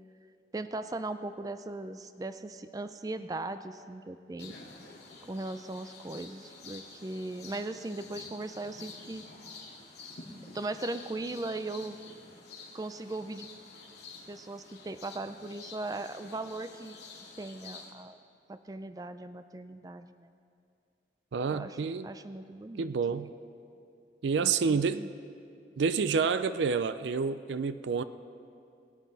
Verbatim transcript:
tentar sanar um pouco dessas, dessa ansiedade, assim, que eu tenho com relação às coisas, porque... Mas, assim, depois de conversar, eu sinto que tô mais tranquila e eu consigo ouvir de pessoas que tem, passaram por isso a, o valor que tem a, a paternidade, a maternidade, né? Ah, acho, que, acho muito bonito. Que bom. E, assim, de, desde já, Gabriela, eu, eu me ponho